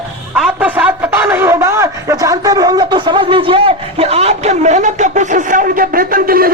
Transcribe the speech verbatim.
आपको शायद पता नहीं होगा, या जानते भी होंगे तो समझ लीजिए कि आपके मेहनत का कुछ हिस्सा उनके वेतन के लिए